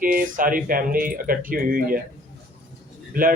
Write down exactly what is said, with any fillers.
कि सारी फैमिली इकट्ठी हुई हुई है। ब्लड